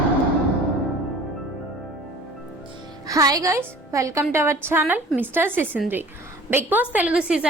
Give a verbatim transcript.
Hi guys, welcome to our channel mister సిసింద్రి. Big boss Telugu season